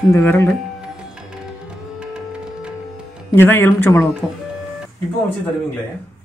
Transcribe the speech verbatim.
இந்த விரல் இங்கே தான் எலுமிச்சம்பழம் வைப்போம். இப்போ வச்சு தருவீங்களே?